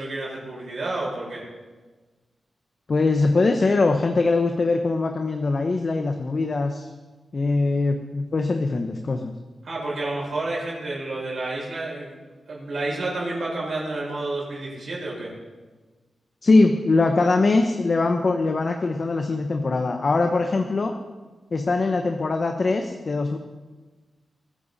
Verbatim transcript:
no quieren hacer publicidad o por qué? Pues puede ser, o gente que le guste ver cómo va cambiando la isla y las movidas. Eh, puede ser diferentes cosas. Ah, porque a lo mejor hay gente, lo de la isla. ¿La isla también va cambiando en el modo dos mil diecisiete o qué? Sí, la, cada mes le van, le van actualizando la siguiente temporada. Ahora, por ejemplo, están en la temporada tres de dos.